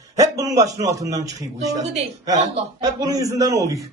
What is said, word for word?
Hep bunun başının altından çıkıyor bu işler. Doğru değil. He. Allah. Hep bunun yüzünden oluyor.